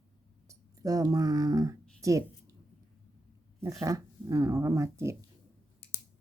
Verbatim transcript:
ก็มาเจ็ดนะคะอ่าก็มาเจ็ด